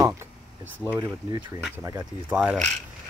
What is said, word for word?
It's loaded with nutrients, and I got these Vita